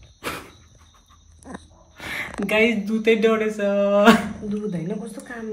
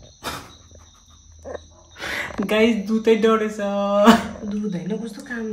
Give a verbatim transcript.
Guys दुधै डढेछ। दुध हैन कस्तो काम